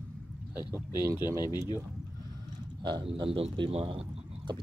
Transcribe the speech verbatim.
I hope you enjoy my video. Uh, nandun po yung mga